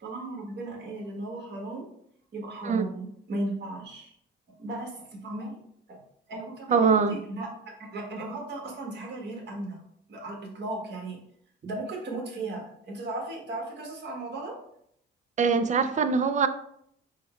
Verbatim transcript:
طالما ربنا قال إن هو حرام يبقى إمم. حرام، ما ينفعش. بس فاهماني؟ آآ وكمان طبعًا. بُصّي لأ ال الإرهاق ده أصلًا دي حاجة غير آمنة على الإطلاق يعني، ده ممكن تموت فيها. أنتِ تعرفي تعرفي قصص عن الموضوع ده؟ آآ أنتِ عارفة إن هو